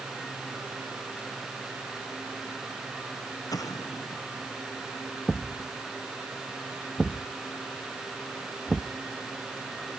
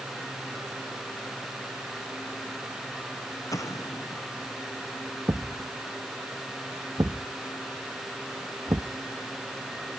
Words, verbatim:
(no speech)